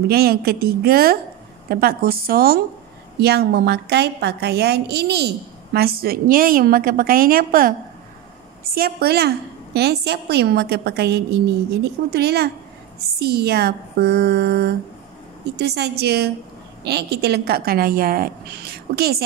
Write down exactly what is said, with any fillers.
Kemudian yang ketiga, tempat kosong yang memakai pakaian ini. Maksudnya yang memakai pakaian ni apa? Siapalah? Eh, siapa yang memakai pakaian ini? Jadi kamu tulislah siapa. Itu saja. Eh, kita lengkapkan ayat. Okey.